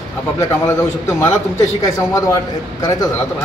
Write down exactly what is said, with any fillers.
आपापल्या कामाला जाऊ शकतो. मला तुमच्याशी काही संवाद वाट करायचा झाला तर